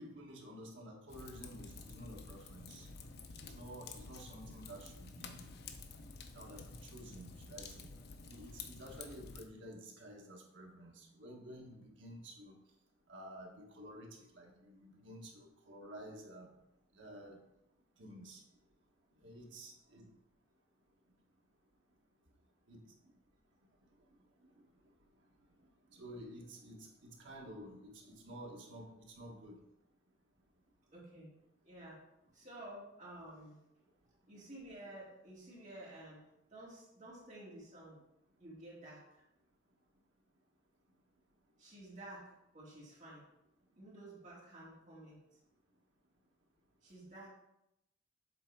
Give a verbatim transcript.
People need to understand that colorism is, is not a preference. It's not, it's not something that should be kind of like chosen. It's, it's actually a prejudice disguised as preference. When, when you begin to uh, be coloritic, like you, you begin to colorize uh, uh, things, it's it, it so it's it's it's kind of it's it's not it's not it's not good. Okay. Yeah. So um, you see where you see where um, don't s- don't stay in the sun. You get dark. She's dark, but she's fine. You know those backhand comments. She's dark,